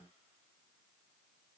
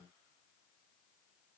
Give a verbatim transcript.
(no speech)